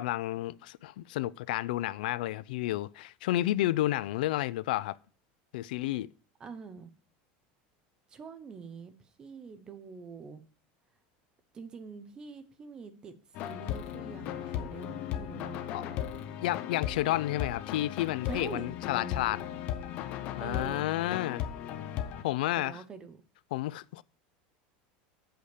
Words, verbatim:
กำลังสสนุกกับการดูหนังมากเลยครับพี่วิวช่วงนี้พี่วิวดูหนังเรื่องอะไรหรือเปล่าครับหรือซีรีส์เออช่วงนี้พี่ดูจริงๆพี่พี่มีติดซีรีส์ที่ยังเชลดอนไม่รู้ว่าอ๋ออย่างอย่างเชลดอนใช่ไหมครับที่ที่มันพใช่ระเอกมันฉลาดฉลาดอ่าผมอ่ะแสดงว่าเคยดูผม